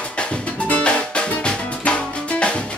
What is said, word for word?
(no speech)